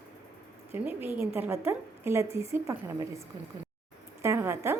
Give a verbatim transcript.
చూడండి వేగిన తర్వాత ఇలా తీసి పక్కన పెట్టేసుకొని తర్వాత